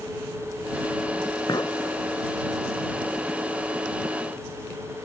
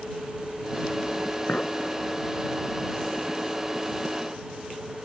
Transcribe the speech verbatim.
(no speech)